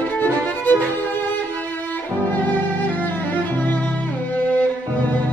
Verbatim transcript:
(no speech)